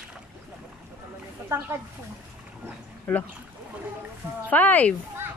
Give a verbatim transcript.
Matangkad po. Hello. Five.